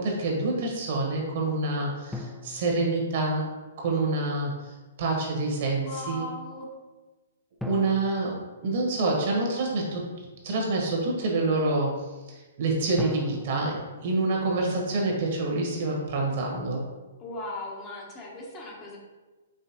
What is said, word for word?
Perché due persone con una serenità, con una pace dei sensi, una non so, ci hanno trasmetto trasmesso tutte le loro lezioni di vita in una conversazione piacevolissima pranzando. Wow, ma cioè questa è una cosa